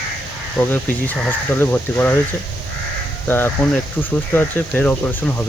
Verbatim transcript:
ওকে PG হাসপাতালে ভর্তি করা হয়েছে। তা এখন একটু সুস্থ আছে, ফের অপারেশন হবে।